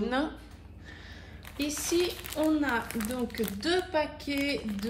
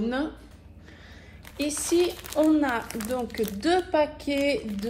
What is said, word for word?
Ici, on a donc deux paquets